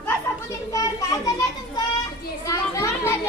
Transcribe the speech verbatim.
सबूत सर काय चाललंय तुमचं?